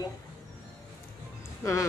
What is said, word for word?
Hmm.